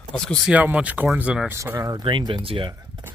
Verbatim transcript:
Let's go see how much corn's in our, in our grain bins yet.